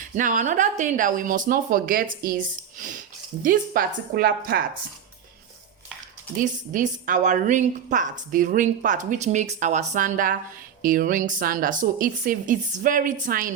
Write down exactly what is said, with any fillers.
Now, another thing that we must not forget is this particular part, this this our ring part, the ring part which makes our sander a ring sander. So it's a it's very tiny.